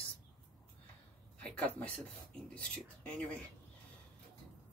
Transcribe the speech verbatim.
I cut myself in this shit. Anyway,